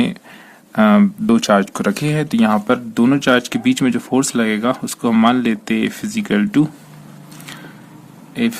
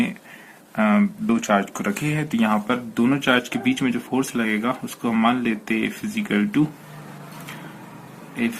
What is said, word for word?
दो चार्ज को रखे हैं, तो यहाँ पर दोनों चार्ज के बीच में जो फोर्स लगेगा उसको हम मान लेते हैं F is equal to F